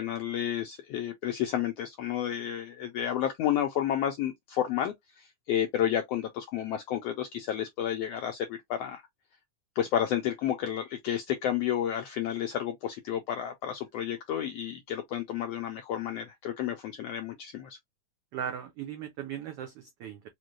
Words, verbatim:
mencionarles, eh, precisamente esto, ¿no? De de hablar como una forma más, mm, formal, eh, pero ya con datos como más concretos, quizá les pueda llegar a servir para, pues, para sentir como que la que este cambio al final es algo positivo para para su proyecto y y que lo puedan tomar de una mejor manera. Creo que me funcionaría muchísimo eso. Claro. Y dime, ¿también les has, este, inte